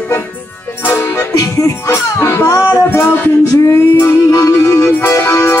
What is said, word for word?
about a broken dream.